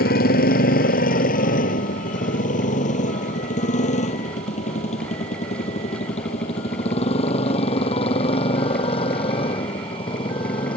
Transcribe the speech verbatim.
(no speech)